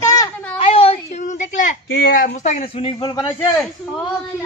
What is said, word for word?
একটা আয় দেখলে কি মুস্তাকিনে সুইমিং পুল বানাইছে।